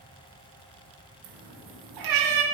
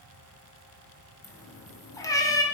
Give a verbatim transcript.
(no speech)